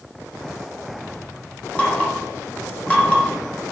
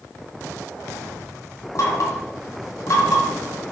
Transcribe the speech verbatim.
(no speech)